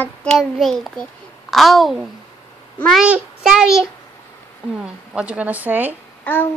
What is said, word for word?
Até verde. Oh. Mãe, sorry. Hmm. What you gonna say? Um.